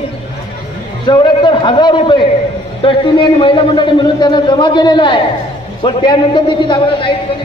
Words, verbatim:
चौऱ्याहत्तर हजार रुपये ट्रस्टीने आणि महिला मंडळाने मिळून त्यांना जमा केलेला आहे. पण त्यानंतर देखील आम्हाला लाईट